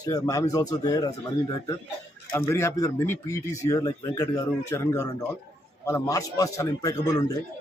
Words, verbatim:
Ma'am is also there as a managing director. I'm very happy there are many P E Ts here like Venkat Garu, Charan Garu and all. All March past are impeccable unde.